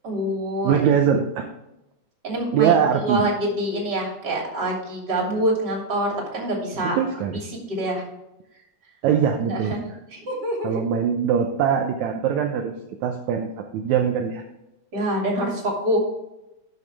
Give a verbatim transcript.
Oh, Black ini Desert. ini Dia main kalau artinya. lagi di ini ya, kayak lagi gabut ngantor, tapi kan nggak bisa Betul sekali. fisik gitu ya. Eh, iya, betul. Kalau main Dota di kantor kan harus kita spend satu jam kan ya. Ya, dan harus fokus.